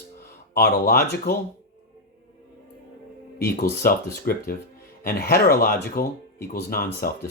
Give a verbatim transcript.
Autological equals self-descriptive, and heterological equals non-self-descriptive.